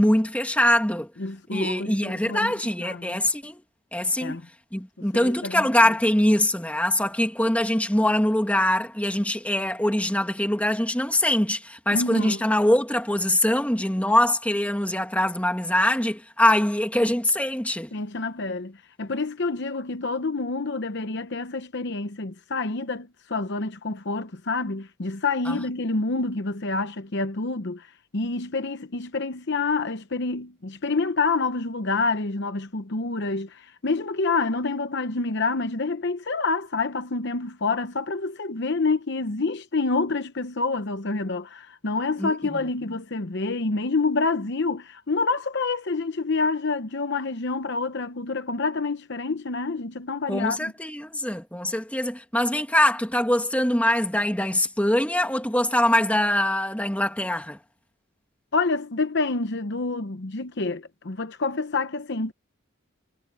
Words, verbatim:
muito fechado. E, e é verdade, é, é sim, é sim. É. Então, em tudo que é lugar tem isso, né? Só que quando a gente mora no lugar e a gente é original daquele lugar, a gente não sente. Mas uhum. quando a gente tá na outra posição de nós queremos ir atrás de uma amizade, aí é que a gente sente. Sente na pele. É por isso que eu digo que todo mundo deveria ter essa experiência de sair da sua zona de conforto, sabe? De sair ah. daquele mundo que você acha que é tudo e experi- experienciar, exper- experimentar novos lugares, novas culturas. Mesmo que, ah, eu não tenho vontade de migrar, mas de repente, sei lá, sai, passa um tempo fora, só para você ver, né, que existem outras pessoas ao seu redor. Não é só uhum. aquilo ali que você vê, e mesmo o Brasil. No nosso país, se a gente viaja de uma região para outra, a cultura é completamente diferente, né? A gente é tão variado. Com certeza, com certeza. Mas vem cá, tu tá gostando mais daí da Espanha ou tu gostava mais da, da Inglaterra? Olha, depende do, de quê. Vou te confessar que, assim,